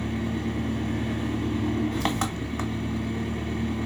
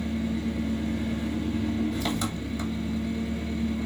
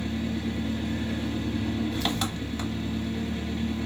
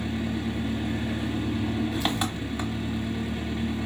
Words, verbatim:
(no speech)